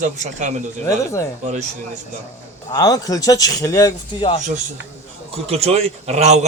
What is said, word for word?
Zapuşa kamen doze. Ne dersen? Barış şirin neşmeden. Ama kılça çıkılıyor gifti ya. Kılça ravga.